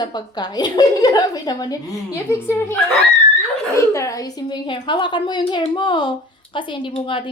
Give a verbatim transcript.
sa pagkain. Grabe naman yun. Mm. You fix your hair. Later, ayusin mo yung hair. Hawakan mo yung hair mo. Kasi hindi mo nga din